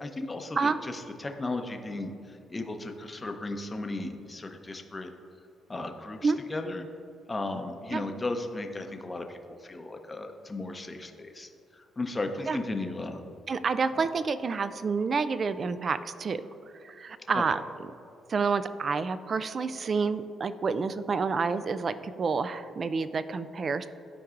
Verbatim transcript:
I think also that Uh-huh. just the technology being able to k sort of bring so many sort of disparate, uh, groups Mhm. together, um, you Yep. know, it does make, I think, a lot of people feel like, uh, it's a more safe space. I'm sorry, please Yeah. continue, uh And I definitely think it can have some negative impacts too. Okay. Um, some of the ones I have personally seen, like, witnessed with my own eyes is, like, people maybe the compares